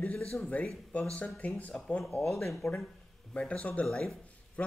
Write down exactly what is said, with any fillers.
Individualism very person thinks upon all the important matters of the life